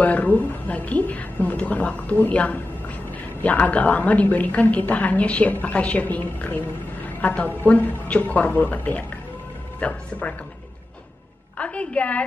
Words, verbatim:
baru lagi membutuhkan waktu yang yang agak lama dibandingkan kita hanya shave pakai shaving cream ataupun cukur bulu ketiak. So, super recommended. Oke okay guys,